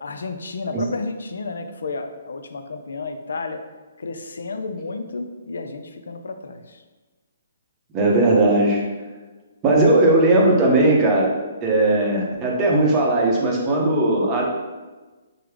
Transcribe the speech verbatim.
A Argentina, a própria Ex- Argentina, né, que foi a, a última campeã, a Itália, crescendo muito e a gente ficando para trás. É verdade. Mas eu, eu lembro também, cara, é, é até ruim falar isso, mas quando a,